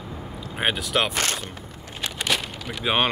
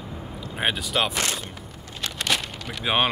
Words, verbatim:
I had to stop for some McDonald's.